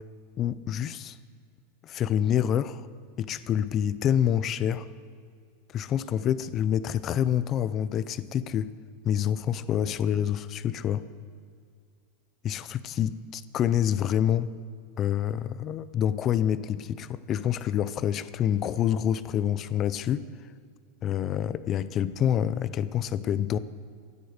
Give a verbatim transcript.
ou juste faire une erreur et tu peux le payer tellement cher que je pense qu'en fait, je mettrai très longtemps avant d'accepter que mes enfants soient sur les réseaux sociaux, tu vois. Et surtout qu'ils qu'ils connaissent vraiment euh, dans quoi ils mettent les pieds, tu vois. Et je pense que je leur ferai surtout une grosse, grosse prévention là-dessus. Euh, et à quel point, à quel point ça peut être dan-